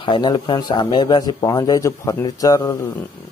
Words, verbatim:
final friends आमे एबे आसी पहुंच जाई फर्नीचर